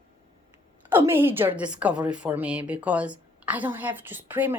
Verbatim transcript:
a major discovery for me because I don't have to spray my